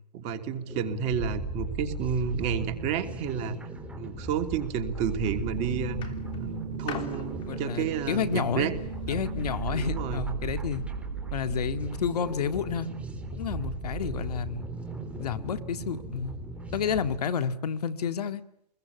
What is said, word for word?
Một vài chương trình hay là một cái s ừm, ngày nhặt rác, hay là một số chương trình từ thiện mà đi, a, thông Gọi cho là, cái, kế a, hoạch nhặt nhỏ ấy, rác kế hoạch nhỏ ấy, đúng rồi. ờ, cái đấy thì, gọi là, giấy thu gom giấy vụn ha, cũng là một cái để, gọi là, giảm bớt cái sự ừm, tao nghĩ đấy là một cái, gọi là, phân phân chia rác ấy.